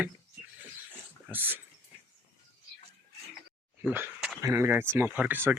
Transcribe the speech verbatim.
Final guys म फर्किसकेँ।